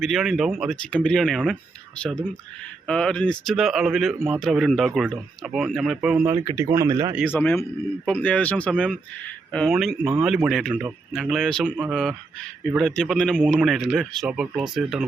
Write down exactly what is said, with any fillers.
ബിരിയാണി ഉണ്ടാവും. അത് ചിക്കൻ ബിരിയാണിയാണ്. പക്ഷെ അതും ഒരു നിശ്ചിത അളവിൽ മാത്രമേ അവരുണ്ടാക്കുകയുള്ളൂ കേട്ടോ. അപ്പോൾ നമ്മളിപ്പോൾ വന്നാലും കിട്ടിക്കോണമെന്നില്ല. ഈ സമയം ഇപ്പം ഏകദേശം സമയം മോർണിംഗ് നാല് മണിയായിട്ടുണ്ടോ. ഞങ്ങൾ ഏകദേശം ഇവിടെ എത്തിയപ്പം തന്നെ മൂന്ന് മണിയായിട്ടുണ്ട്. ഷോപ്പ് ക്ലോസ് ചെയ്തിട്ടാണ്